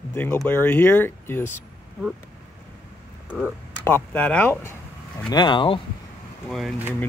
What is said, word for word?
Dingleberry here, you just pop that out. And now, when your